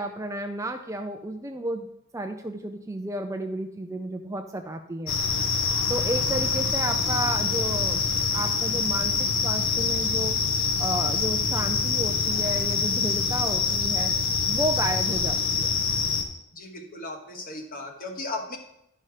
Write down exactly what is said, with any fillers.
प्राणायाम ना किया हो उस दिन वो सारी छोटी छोटी चीज़ें और बड़ी बड़ी चीज़ें मुझे बहुत सताती हैं। तो एक तरीके से आपका जो आपका जो मानसिक स्वास्थ्य में जो आ, जो शांति होती है या जो दृढ़ता होती है वो गायब हो जाती है। जी, बिल्कुल आपने सही कहा क्योंकि आपने